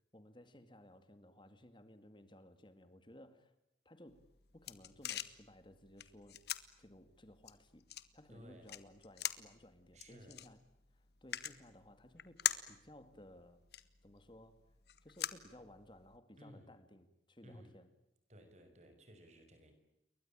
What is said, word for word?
我们在线下聊天的话，就线下面对面交流见面，我觉得他就不可能这么直白的直接说这个这个话题，他可能会比较婉转婉转一点。所以线下对线下的话，他就会比较的怎么说，就是会比较婉转，然后比较的淡定、嗯、去聊天。对对对，确实是这个